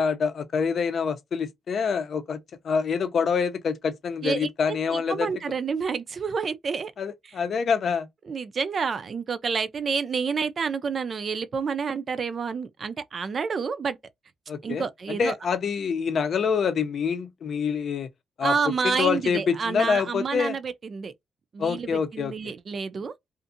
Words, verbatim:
డ ఖరీదైన వస్తువులిస్తే ఒక చ ఆహ్, ఏదో గొడవయితే ఖచ్ ఖచ్చితంగా ఏ జరిగిద్ది. కానీ ఎక్కువైతే ఏమనలేదంటే కొ ఇవ్వమంటారండి మాక్సిమం అయితే. అదే, అదే గదా! నిజంగా. ఇంకొకళ్ళైతే నేను నేనైతే అనుకున్నాను. ఎళ్ళిపోమనే అంటారేమో అని. అంటే అనడు. But okay. ఇంకో అంటే ఏదో అది ఈ నగలు అది మీ ఇన్ మీ ఆ! ఆహ్, మా పుట్టింటి వాళ్ళు ఇంటిదే. ఆ! చేపిచ్చిందా? నా అమ్మా, లేకపోతే నాన్న పెట్టిందే. వీళ్ళు ఓకే. ఓకే. పెట్టింది ఓకే. లేదు.